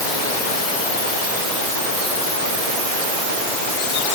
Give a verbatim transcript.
(no speech)